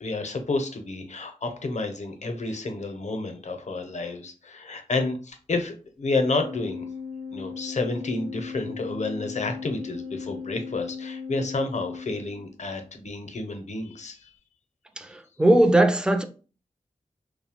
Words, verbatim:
We are supposed to be optimizing every single moment of our lives. And if we are not doing, you know, seventeen different uh, wellness activities before breakfast, we are somehow failing at being human beings. Oh, that's such